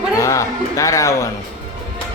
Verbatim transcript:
હા તારે આવવાનું.